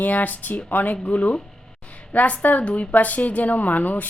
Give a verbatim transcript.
নিয়ে আসছি অনেকগুলো। রাস্তার দুই পাশে যেন মানুষ